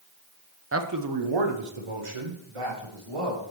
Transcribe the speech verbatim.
After the reward of his devotion, that of his love,